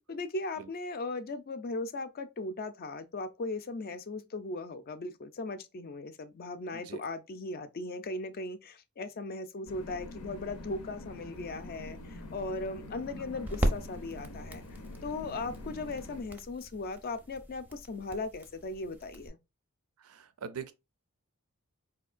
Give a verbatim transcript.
तो देखिए बिल्कुल। आपने अ, जब भरोसा आपका टूटा था, तो आपको ये सब महसूस तो हुआ होगा, बिल्कुल समझती हूँ ये सब भावनाएँ तो जी। आती ही आती हैं, कहीं न कहीं ऐसा महसूस होता है कि बहुत बड़ा धोखा-सा मिल गया है और अंदर ही अंदर गुस्सा-सा भी आता है। तो आपको जब ऐसा महसूस हुआ, तो आपने अपने आप को सँभाला कैसे था, ये बताइए? अ, देखि